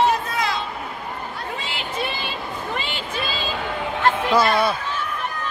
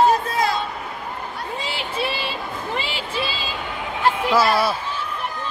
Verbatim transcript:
Luigi! Luigi! Ah!